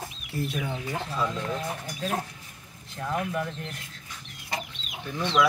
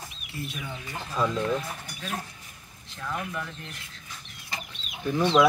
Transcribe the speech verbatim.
की चढ़ा गया शाह होंदा ते फिर तेनू बड़ा